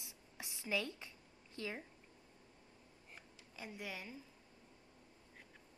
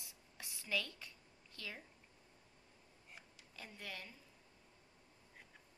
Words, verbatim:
a snake here, and then